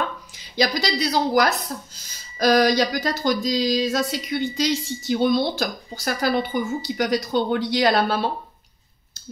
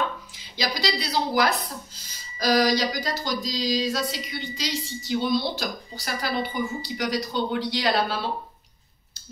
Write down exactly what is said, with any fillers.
Il y a peut-être des angoisses, euh, il y a peut-être des insécurités ici qui remontent pour certains d'entre vous qui peuvent être reliés à la maman.